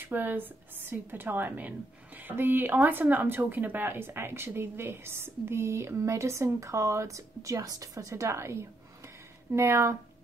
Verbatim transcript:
which was super timing. The item that I'm talking about is actually this, the medicine cards just for today. Now,